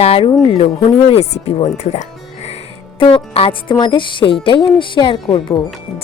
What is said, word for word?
দারুণ লোভনীয় রেসিপি বন্ধুরা। তো আজ তোমাদের সেইটাই আমি শেয়ার করব।